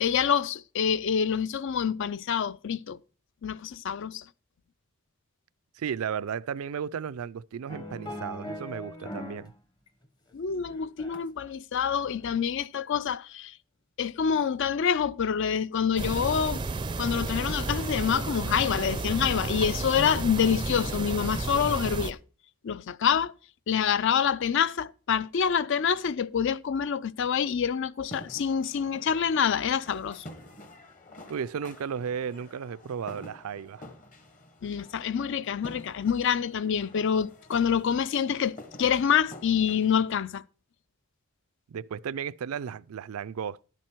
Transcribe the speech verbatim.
Ella los, eh, eh, los hizo como empanizados, fritos, una cosa sabrosa. Sí, la verdad también me gustan los langostinos empanizados, eso me gusta también. Mm, langostinos empanizados y también esta cosa, es como un cangrejo, pero le- cuando yo, cuando lo trajeron a casa se llamaba como jaiba, le decían jaiba, y eso era delicioso. Mi mamá solo los hervía, los sacaba, le agarraba la tenaza, partías la tenaza y te podías comer lo que estaba ahí y era una cosa sin, sin echarle nada, era sabroso. Uy, eso nunca los he, nunca los he probado, la jaiba. Mm, está- Es muy rica, es muy rica, es muy grande también, pero cuando lo comes sientes que quieres más y no alcanza. Después también están las, la- las langostas.